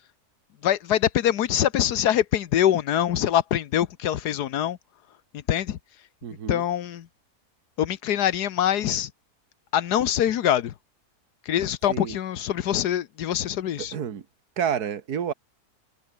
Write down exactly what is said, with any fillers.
vai, vai depender muito se a pessoa se arrependeu ou não, se ela aprendeu com o que ela fez ou não, entende? Uhum. Então, eu me inclinaria mais a não ser julgado. Queria escutar Sim. um pouquinho sobre você, de você sobre isso. Cara, eu